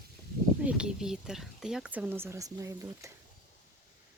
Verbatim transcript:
Ну, який вітер. Та як це воно зараз має бути?